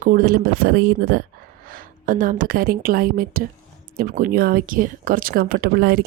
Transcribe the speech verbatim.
കൂടുതലും പ്രിഫർ ചെയ്യുന്നത്. ഒന്നാമത്തെ കാര്യം ക്ലൈമറ്റ്. കുഞ്ഞു വാവയ്ക്ക് കുറച്ച് കംഫർട്ടബിളായിരിക്കും